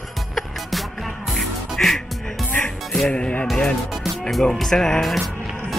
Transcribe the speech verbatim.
Ayan, ayan, ayan. Nag-uumpisa na.